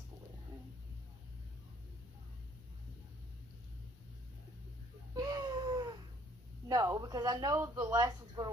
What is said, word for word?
No, because I know the last one's going to